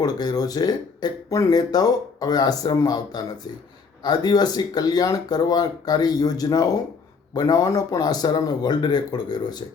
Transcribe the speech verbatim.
કર્યો છે, એક પણ નેતાઓ હવે આશ્રમમાં આવતા નથી. આદિવાસી કલ્યાણ કરવાકારી યોજનાઓ બનાવવાનો પણ આસારામે વર્લ્ડ રેકોર્ડ કર્યો છે.